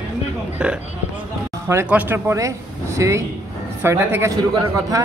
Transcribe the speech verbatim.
অনেক কষ্টের পরে সেই ছয়টা থেকে শুরু করার কথা